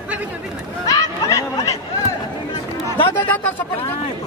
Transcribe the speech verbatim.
Da, da, da, da, să